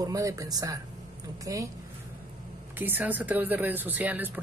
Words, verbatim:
forma de pensar, ¿ok? Quizás a través de redes sociales,